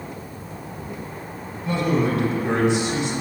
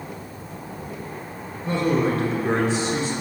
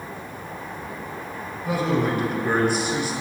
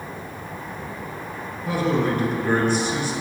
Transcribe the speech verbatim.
Not only did the birds cease